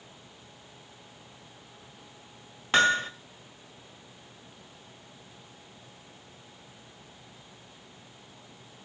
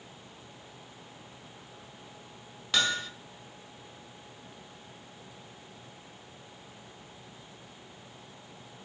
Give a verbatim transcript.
(no speech)